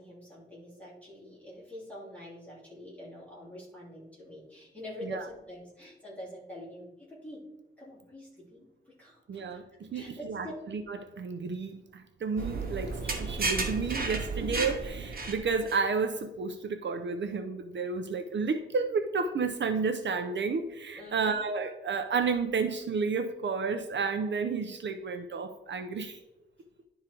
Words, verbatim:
him something, he's actually, if he's so nice, actually, you know, um, responding to me. You never know. Yeah, Sometimes, sometimes I'm telling him, "Hey, Pratik, come on, are you sleeping? Wake up. yeah. He he Let's still." actually got angry at me, like especially with me yesterday, because I was supposed to record with him, but there was like a little bit of misunderstanding, uh, Mm-hmm. uh, unintentionally, of course, and then he just like went off angry.